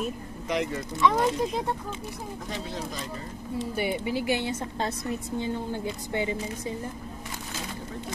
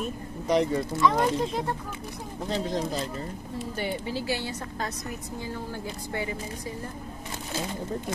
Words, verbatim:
Tiger, I want to get a cookies and cream. Okay ba siya ng tiger? Hindi. Binigay niya sa classmates niya nung nag-experiment sila. Ah, iba ito.